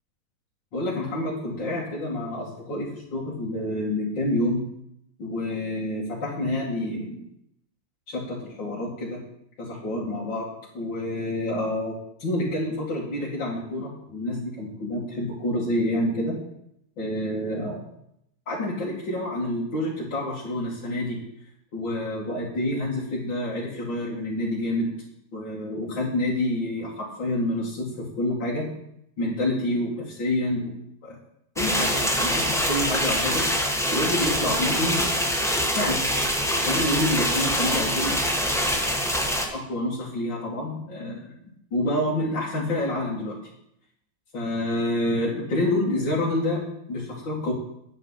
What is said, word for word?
بقول لك يا محمد، كنت قاعد كده مع أصدقائي في الشغل من كام يوم، وفتحنا يعني شتت الحوارات كده، كذا حوار مع بعض. وفضلنا نتكلم فترة كبيرة كده عن الكورة. الناس دي كانت كلها بتحب الكورة زي يعني كده. آه، قعدنا نتكلم كتير قوي عن البروجكت بتاع برشلونة السنة دي، و- وقد إيه هانز فليك ده عرف يغير من النادي جامد، و- وخد نادي حرفيا من الصفر في كل حاجة، منتاليتي ونفسيا وكل حاجة. كل حاجة يعتبر، وقدر يطلع نادي يعني. وقدر يقول إن برشلونة كان مقدم أقوى نسخ ليها طبعا، آه، وبقى من أحسن فرق العالم دلوقتي. فابتدينا نقول إزاي الراجل ده بشخصية قوية